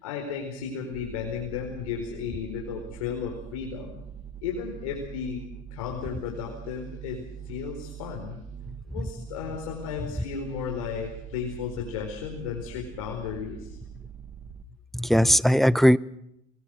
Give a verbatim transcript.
I think secretly bending them gives a little thrill of freedom. Even if the counterproductive, it feels fun. Most uh, sometimes feel more like playful suggestion than strict boundaries. Yes, I agree.